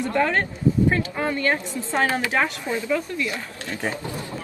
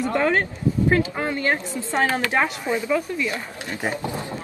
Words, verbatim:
about it, print on the X and sign on the dash for the both of you. Okay.